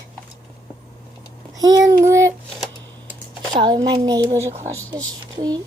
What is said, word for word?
hand grip. Sorry, my neighbor's across the street.